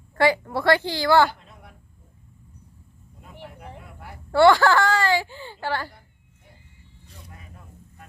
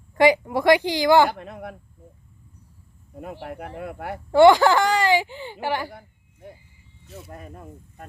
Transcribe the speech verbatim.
เคยบ่เคยขี่บ่ไปน้องกันน้องไปกันเออไปโอ้ยกันละโยกไปน้อง